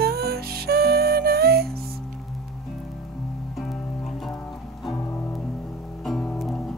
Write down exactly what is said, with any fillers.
ocean eyes.